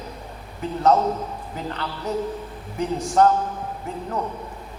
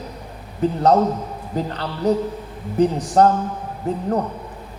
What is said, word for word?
bin Laud, bin Amlik, bin Sam, bin Nuh.